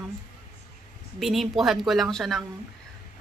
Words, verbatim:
binimpuhan ko lang siya ng